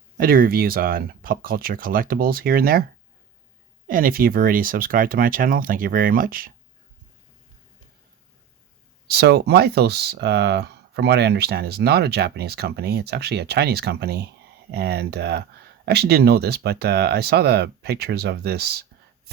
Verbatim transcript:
I do reviews on pop culture collectibles here and there. And if you've already subscribed to my channel, thank you very much. So Mythos, uh, from what I understand, is not a Japanese company. It's actually a Chinese company. And uh, I actually didn't know this, but uh, I saw the pictures of this